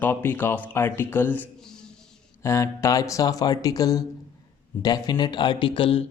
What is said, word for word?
topic of articles, uh, types of article, definite article,